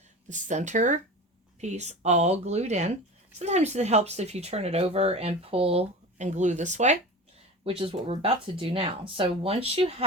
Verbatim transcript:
the center piece all glued in. Sometimes it helps if you turn it over and pull and glue this way, which is what we're about to do now. So once you